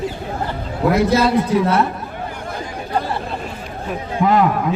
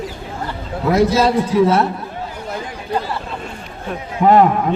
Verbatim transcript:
వైజాగ్ జిల్లా